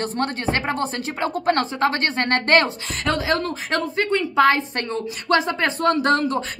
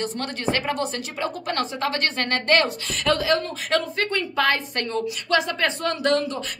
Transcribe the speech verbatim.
Deus manda dizer pra você, não te preocupa não, você tava dizendo, né, Deus, eu, eu, não, eu não fico em paz, Senhor, com essa pessoa andando